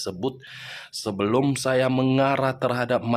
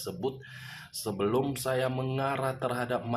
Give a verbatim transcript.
tersebut sebelum saya mengarah terhadap